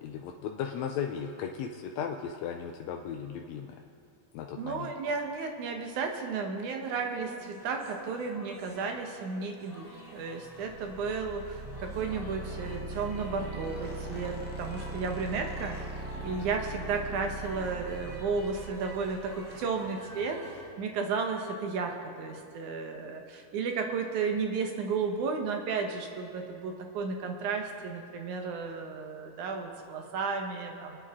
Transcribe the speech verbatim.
Или вот, вот даже назови, какие цвета, вот если они у тебя были любимые на тот Ну, момент? не нет, не обязательно. Мне нравились цвета, которые мне казались, мне идут. То есть это был какой-нибудь, э, темно-бордовый цвет, потому что я брюнетка, и я всегда красила, э, волосы довольно такой в темный цвет. Мне казалось это ярко, то есть, э, или какой-то небесно-голубой, но опять же, чтобы это был такой на контрасте, например, э, да, вот с волосами, там